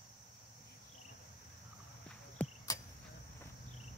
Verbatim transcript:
(no speech)